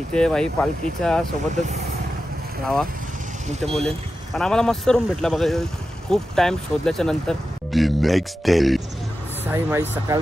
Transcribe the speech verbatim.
इथे भाई पालखीच्या सोबतच राहावा मी ते बोलेन, पण आम्हाला मस्त रूम भेटला बघा खूप टाइम शोधल्याच्या नंतर. साई माई सकाळ